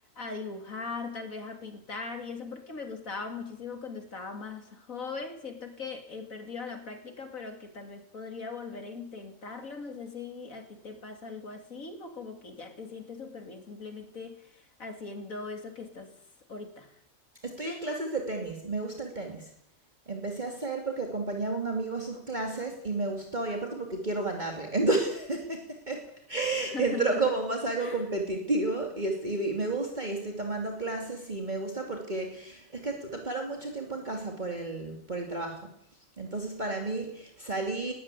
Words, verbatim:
a dibujar, tal vez a pintar, y eso porque me gustaba muchísimo cuando estaba más joven. Siento que he perdido la práctica, pero que tal vez podría volver a intentarlo. No sé si a ti te pasa algo así o como que ya te sientes súper bien simplemente haciendo eso que estás ahorita. Estoy en clases de tenis, me gusta el tenis. Empecé a hacer porque acompañaba a un amigo a sus clases y me gustó, y aparte porque quiero ganarle. Entonces entró como más algo competitivo y, y me gusta, y estoy tomando clases y me gusta porque es que paro mucho tiempo en casa por el, por el trabajo. Entonces para mí salir